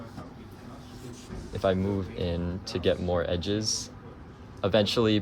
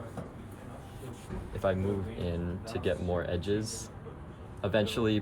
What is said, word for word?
if I move in to get more edges, eventually